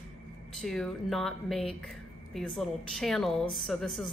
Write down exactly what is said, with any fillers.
to not make these little channels. So this is